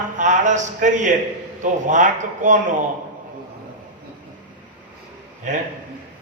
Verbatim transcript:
આળસ કરીએ તો વાંક કોનો? હે